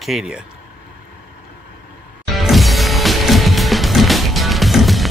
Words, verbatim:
Acadia.